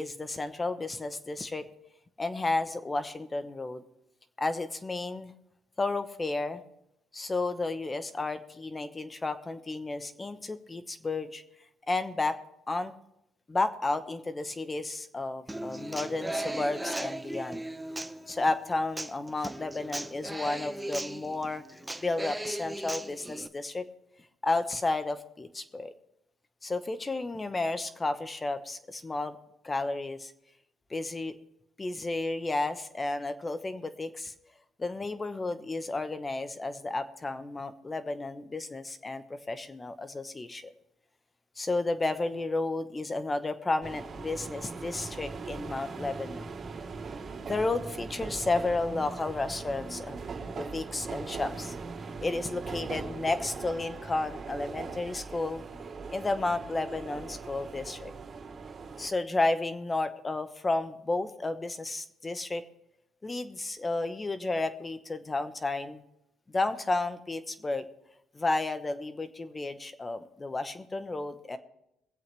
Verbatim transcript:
is the Central Business District and has Washington Road as its main thoroughfare, so the U S R T nineteen truck continues into Pittsburgh and back on back out into the cities of um, northern suburbs and beyond. So uptown uh, Mount Lebanon is one of the more built-up central business district outside of Pittsburgh. So featuring numerous coffee shops, small galleries, pizze- pizzerias, and uh, clothing boutiques, the neighborhood is organized as the Uptown Mount Lebanon Business and Professional Association. So the Beverly Road is another prominent business district in Mount Lebanon. The road features several local restaurants, uh, boutiques, and shops. It is located next to Lincoln Elementary School in the Mount Lebanon School District. So driving north uh, from both a business district leads uh, you directly to downtown downtown Pittsburgh via the Liberty Bridge, um, the Washington Road,